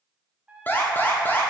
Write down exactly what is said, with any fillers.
(no speech)